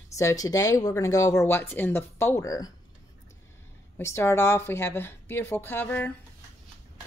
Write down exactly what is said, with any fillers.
So today we're going to go over what's in the folder. We start off, we have a beautiful cover.